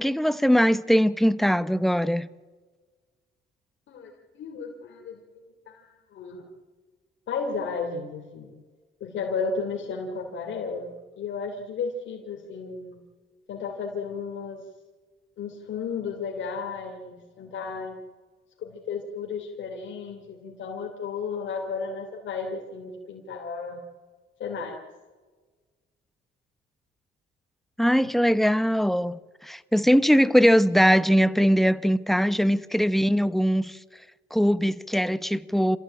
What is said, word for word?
Que que você mais tem pintado agora? Olha, eu tenho gostado de pintar paisagens, assim, porque agora eu tô mexendo com aquarela e eu acho divertido, assim, tentar fazer umas, uns fundos legais, tentar descobrir texturas diferentes. Então eu tô agora nessa vibe, assim, de pintar cenários. Ai, que legal! Eu sempre tive curiosidade em aprender a pintar, já me inscrevi em alguns clubes que era tipo